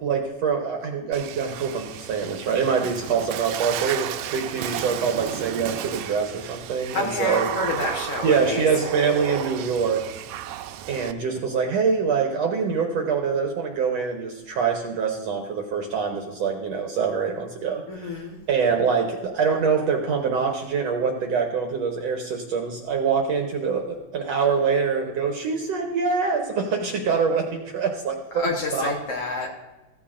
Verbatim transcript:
like from I, I, I hope I'm saying this right. It might be it's called something else. But there's a big T V show called like Sing After the Dress or something. I've so, never heard of that show. Yeah, she has family in New York, and just was like, hey, like I'll be in New York for a couple days. I just want to go in and just try some dresses on for the first time. This was like you know seven or eight months ago, mm-hmm. and like I don't know if they're pumping oxygen or what they got going through those air systems. I walk into the an hour later and go, she said yes, and like she got her wedding dress like oh, just stop. Like that.